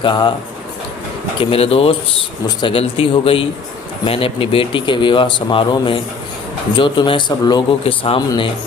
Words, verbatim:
कहा कि मेरे दोस्त, मुझसे गलती हो गई। मैंने अपनी बेटी के विवाह समारोह में जो तुम्हें सब लोगों के सामने